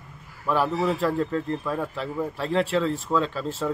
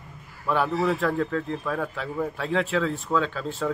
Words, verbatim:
మరి అందు గురించి అని చెప్పేసి దీనిపైన తగు తగిన చర్య తీసుకోవాలి కమిషనర్